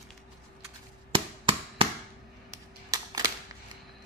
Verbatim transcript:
(no speech)